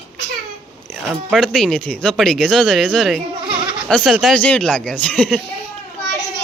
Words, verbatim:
પડતી નથી. જો પડી ગઈ. જો જરે જો રે અસલ તાર જેવી જ લાગે છે.